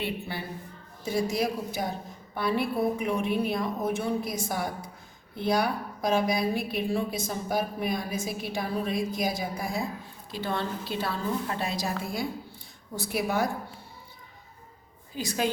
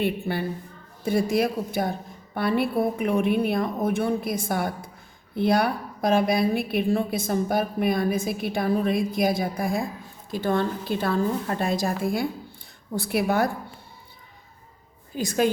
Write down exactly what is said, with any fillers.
Treatment. तृतीयक उपचार, पानी को क्लोरीन या ओजोन के साथ या पराबैंगनी किरणों के संपर्क में आने से कीटाणु रहित किया जाता है, कीटाणु कीटाणु हटाए जाते हैं। उसके बाद इसका